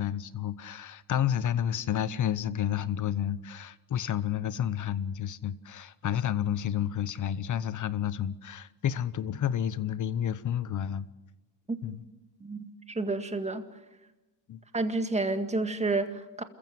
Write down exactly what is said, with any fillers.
来的时候，当时在那个时代确实是给了很多人不小的那个震撼，就是把这两个东西融合起来，也算是他的那种非常独特的一种那个音乐风格了。嗯。是的，是的。他之前就是刚